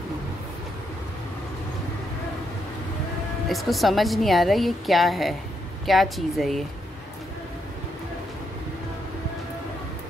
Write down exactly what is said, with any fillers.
इसको समझ नहीं आ रहा ये क्या है, क्या चीज़ है ये।